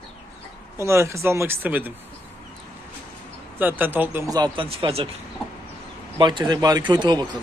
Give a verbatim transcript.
Onlara kız almak istemedim. Zaten tavuklarımızı alttan çıkaracak. Bakacak bari köy tavuğa bakalım.